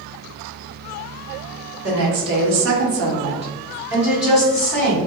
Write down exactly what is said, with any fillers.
The next day, the second son went and did just the same.